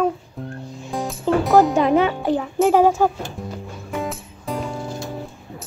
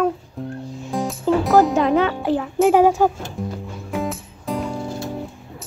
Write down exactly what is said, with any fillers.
इनको दाना याद नहीं डाला था।